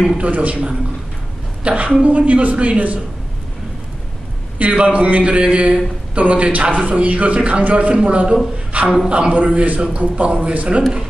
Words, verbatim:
미국도 조심하는 것. 한국은 이것으로 인해서 일반 국민들에게 또는 자주성이 이것을 강조할 수는 몰라도 한국 안보를 위해서, 국방을 위해서는